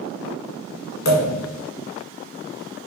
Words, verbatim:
(no speech)